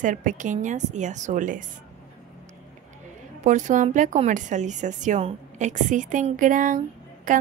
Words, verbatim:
ser pequeñas y azules. Por su amplia comercialización, existen gran